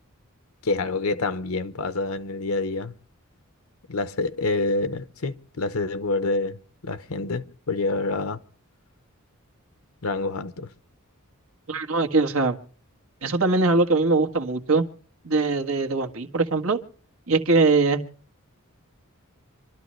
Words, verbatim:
que es algo que también pasa en el día a día. La, se- eh, sí, la sed de poder de la gente por llegar a rangos altos. Claro, no, es que, o sea, eso también es algo que a mí me gusta mucho de, de, de One Piece, por ejemplo, y es que